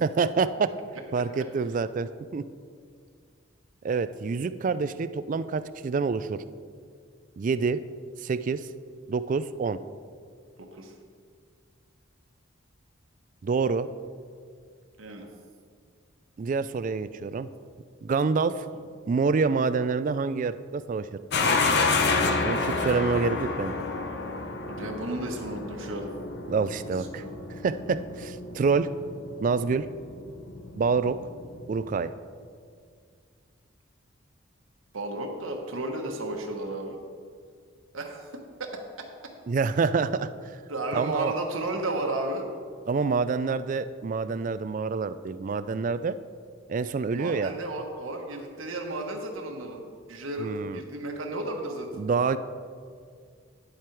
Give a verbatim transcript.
Fark ettim zaten. Evet, yüzük kardeşliği toplam kaç kişiden oluşur? yedi, sekiz, dokuz, on. Dokuz. Doğru. Evet. Diğer soruya geçiyorum. Gandalf, Moria madenlerinde hangi yaratıkla savaşır? Çok söylememe gerek yok benim. Ya bunun da ismini unuttum şu an. Al işte bak. Troll, Nazgül, Balrog, Uruk-hai. Balrog da Troll'le de savaşıyorlar abi. Ya. Abi ama arada Troll de var abi. Ama madenlerde, madenlerde mağaralar değil. Madenlerde en son ölüyor madende ya. Madende o, o girdikleri yer maden zaten onların. Cücelerin hmm. girdiği mekan ne olabilir zaten? Dağ